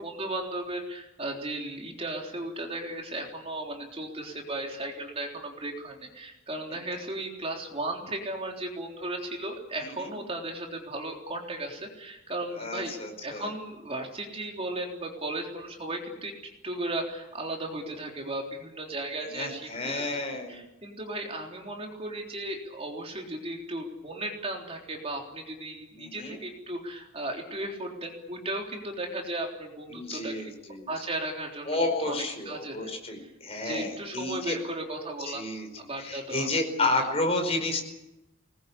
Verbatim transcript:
বন্ধু-বান্ধবের আ যে ইটা আছে ওইটা দেখা গেছে এখনো মানে চলতেছে বা এই সাইকেলটা এখনো ব্রেক হয় নাই। কারণ দেখা গেছে ওই ক্লাস ওয়ান থেকে আমার যে বন্ধুরা ছিল এখনো তাদের সাথে ভালো কনট্যাক্ট আছে। কারণ ভাই আচ্ছা, আচ্ছা। এখন ভার্সিটি বলেন বা কলেজ বলেন সবাই কিন্তু একটু, একটু কইরা আলাদা হইতে থাকে বা বিভিন্ন জায়গায় অ্যা যেয়ে শিফট হইতে থাকে। হ্যাঁ। কিন্তু ভাই আমি মনে করি যে অবশ্যই যদি একটু মনের টান থাকে বা আপনি যদি হু, নিজে হু। থেকে একটু আ একটু এফোর্ট দেন ওইটাও কিন্তু দেখা যায় আপনার জি, বন্ধুত্বটাকে জি, জি। বাঁচায় রাখার জন্য কিন্তু অনেক অবশ্যই, কাজে দেয়। অবশ্যই। যে হ্যাঁ, একটু এই সময় যে বের করে কথা বলা, জি, জি। আ আড্ডা এই দেওয়া। যে জি ভাই। আগ্রহ জিনিস